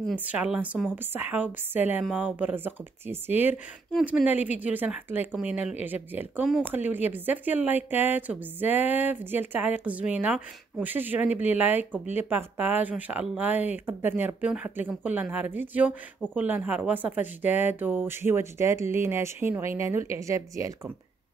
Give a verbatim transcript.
ان شاء الله نصوموه بالصحه وبالسلامه وبالرزق وبالتيسير. ونتمنى لي فيديو اللي تنحط لكم ينالوا الاعجاب ديالكم، وخليوا لي بزاف ديال اللايكات وبزاف ديال التعاليق زوينه، وشجعوني بلي لايك وبلي بارطاج، وان شاء الله يقدرني ربي ونحط لكم كل نهار فيديو وكل نهار وصفات جداد وشهيوات جداد اللي ناجحين وغينالوا الاعجاب ديالكم.